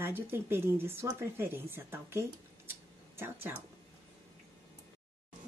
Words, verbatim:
o temperinho de sua preferência, tá ok? Tchau, tchau!